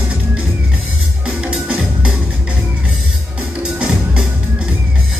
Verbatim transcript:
(no speech)